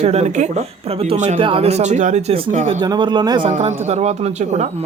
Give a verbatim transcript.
చేయడానికి ప్రభుత్వం అయితే ఆదేశాలు జారీ చేసింది. జనవరిలోనే సంక్రాంతి తర్వాత నుంచి కూడా